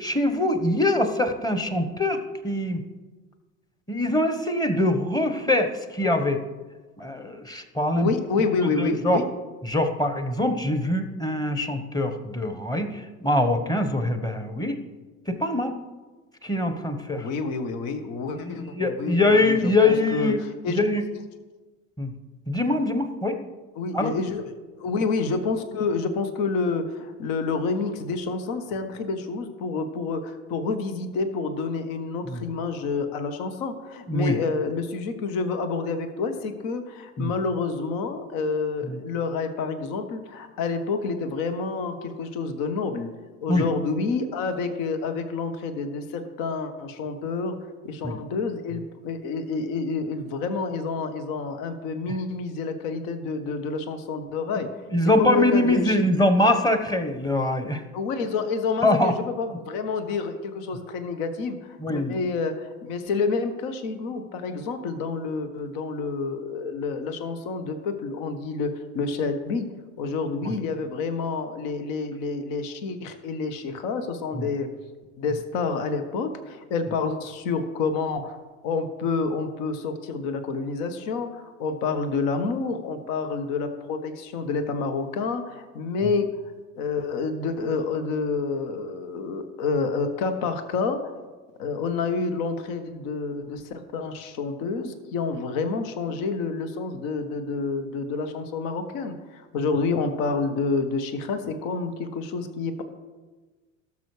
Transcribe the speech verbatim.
Chez vous, il y a certains chanteurs qui ils ont essayé de refaire ce qu'il y avait. Euh, je parle un Oui, oui, oui, peu oui, de oui, oui. genre. Genre, par exemple, j'ai vu un chanteur de raï marocain, Zoher Bahaoui. C'est pas mal ce qu'il est en train de faire. Oui, oui, oui, oui, oui, Il y a, il y oui, a eu, je il y a pense que... eu, Et il y je, a eu. Hmm. Dis-moi, dis-moi, oui. oui, Alors, et je, oui, oui, je pense que, je pense que le, le, le remix des chansons, c'est une très belle chose pour, pour, pour revisiter, pour donner une autre image à la chanson. Mais oui. euh, le sujet que je veux aborder avec toi, c'est que Hmm. malheureusement, euh, Hmm. le rail, par exemple, à l'époque, il était vraiment quelque chose de noble. Oui, Aujourd'hui, avec, euh, avec l'entrée de, de certains chanteurs et oui, chanteuses, ils, et- et- et- et- et vraiment, ils ont, ils ont un peu minimisé la qualité de, de, de la chanson de rail. ils C'est n'ont comme pas le cas de... minimisé, ils ont massacré le rail. Oui, ils ont, ils ont massacré. Je ne peux pas vraiment dire quelque chose de très négatif, Oui, mais, euh, mais c'est le même cas chez nous. Par exemple, dans, le, dans le, le- la chanson de peuple, on dit le, le Shadbi. Aujourd'hui, il y oui, avait vraiment les, les, les, les chiites et les chiitas, ce sont oui, des, des stars à l'époque. Elles parlent sur comment on peut, on peut sortir de la colonisation, on parle de l'amour, on parle de la protection de l'État marocain, oui, mais euh, de, euh, de- euh, euh, cas par cas, euh, on a eu l'entrée de, de certaines chanteuses qui ont vraiment changé le, le sens de, de, de, de- de la chanson marocaine. Aujourd'hui, on parle de, de Chicha, c'est comme quelque chose qui est